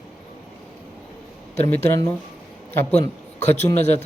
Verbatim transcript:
तर मित्रांनो, आपण खचून न जाता